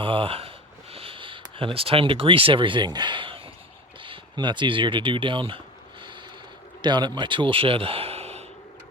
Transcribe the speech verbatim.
Uh, and it's time to grease everything. And that's easier to do down, down at my tool shed.